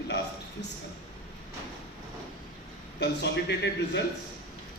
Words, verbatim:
last fiscal. Consolidated results.